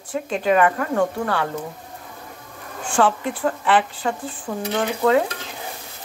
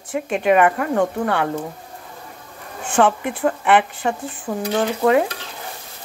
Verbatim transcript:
কেটে রাখা নতুন আলু সব কিছু একসাথে সুন্দর করে